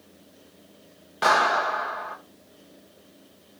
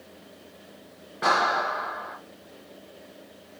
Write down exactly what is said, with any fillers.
(no speech)